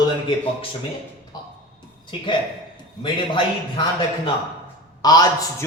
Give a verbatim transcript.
आंदोलन के पक्ष में था। ठीक है मेरे भाई, ध्यान रखना आज जो